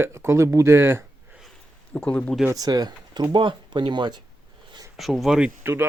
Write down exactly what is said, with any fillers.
Коли буде, ну, коли буде оце труба, понімати, щоб варити туди